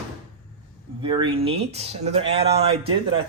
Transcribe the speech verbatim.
Very neat. Another add-on I did that I